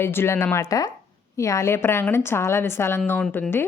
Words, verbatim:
వెజ్లు అన్నమాట. ఈ ఆలయ ప్రాంగణం చాలా విశాలంగా ఉంటుంది.